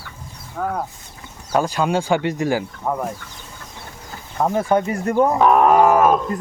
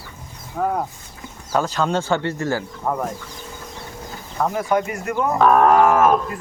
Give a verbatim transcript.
হ্যাঁ তাহলে সামনে ছয় পিস দিলেন। হ্যাঁ ভাই সামনে ছয় পিস দিব।